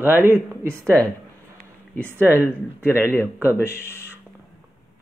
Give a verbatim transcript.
غالي يستاهل يستاهل دير عليه هكا باش